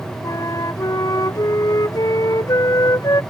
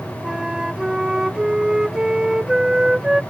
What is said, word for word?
(no speech)